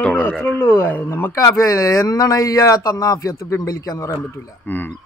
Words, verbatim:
നമുക്ക് എന്താണ് ഈ തന്ന ആഫിയത്ത് പിൻവലിക്കാന്ന് പറയാൻ പറ്റൂല.